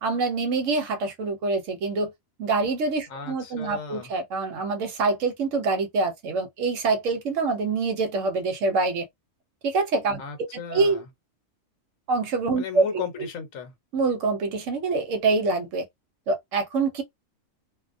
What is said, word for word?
আমরা নেমে গিয়ে হাঁটা শুরু করেছি। কিন্তু গাড়ি যদি সময় মতো আচ্ছা। না পৌঁছায়, কারণ আমাদের সাইকেল কিন্তু গাড়িতে আছে এবং এই সাইকেল কিন্তু আমাদের নিয়ে যেতে হবে দেশের বাইরে। ঠিক আছে? কারণ আচ্ছা। এটাতেই অংশগ্রহণ মানে মূল করবে। কম্পিটিশন টা। মূল কম্পিটিশন এ কিন্তু এটাই লাগবে। তো এখন কি